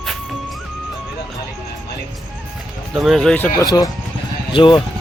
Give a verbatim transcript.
તમે જોઈ શકો છો. જુઓ